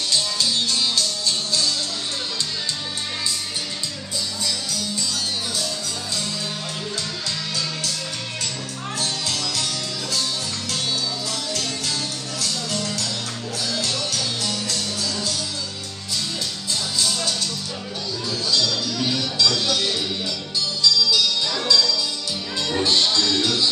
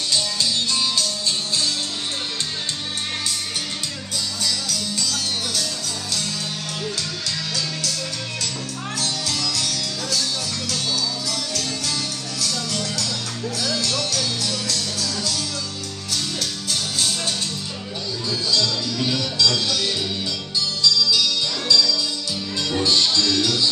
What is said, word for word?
Aşkı